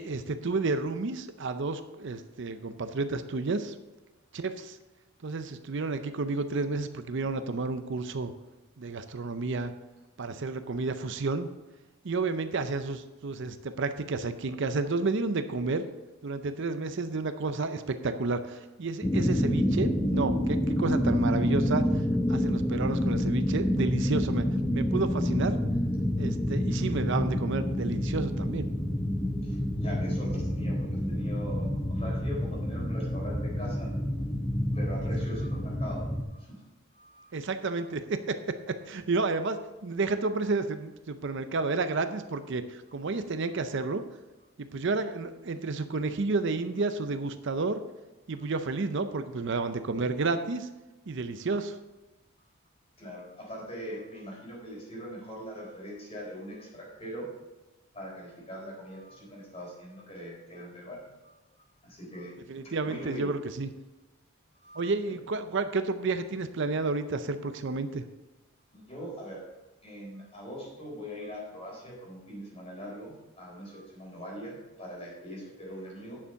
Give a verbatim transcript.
Este, tuve de roomies a dos este, compatriotas tuyas, chefs. Entonces estuvieron aquí conmigo tres meses porque vinieron a tomar un curso de gastronomía para hacer la comida fusión y obviamente hacían sus, sus este, prácticas aquí en casa. Entonces me dieron de comer durante tres meses de una cosa espectacular. Y ese, ese ceviche, no, qué, qué cosa tan maravillosa hacen los peruanos con el ceviche, delicioso, me, me pudo fascinar este, y sí me daban de comer delicioso también. Ya, que suerte tenía, porque he tenido, o sea, he tenido como tener un restaurante de casa, pero a precios de supermercado. Exactamente. Y no, además, déjate un precio de supermercado, era gratis porque como ellos tenían que hacerlo, y pues yo era entre su conejillo de India, su degustador, y pues yo feliz, ¿no? Porque pues me daban de comer gratis y delicioso. Claro, aparte me imagino que les sirve mejor la referencia de un extranjero para calificar la comida que Chupan estaba haciendo que de, que de un peruano. Así que... Definitivamente, yo creo que sí. Oye, ¿cuál, cuál, ¿qué otro viaje tienes planeado ahorita hacer próximamente? Yo, a ver, en agosto voy a ir a Croacia por un fin de semana largo, a una ciudad que se llama Novalja, para la que es hospedero un amigo.